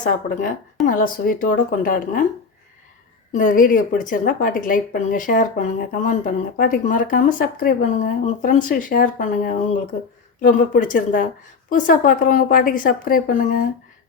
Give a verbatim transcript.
சாப்பிடுங்க, நல்லா ஸ்வீட்டோடு கொண்டாடுங்க. இந்த வீடியோ பிடிச்சிருந்தா பாட்டிக்கு லைக் பண்ணுங்கள், ஷேர் பண்ணுங்கள், கமெண்ட் பண்ணுங்கள். பாட்டிக்கு மறக்காமல் சப்ஸ்கிரைப் பண்ணுங்கள், உங்கள் ஃப்ரெண்ட்ஸுக்கு ஷேர் பண்ணுங்கள். உங்களுக்கு ரொம்ப பிடிச்சிருந்தா புதுசாக பார்க்குறவங்க பாட்டிக்கு சப்ஸ்கிரைப் பண்ணுங்கள்.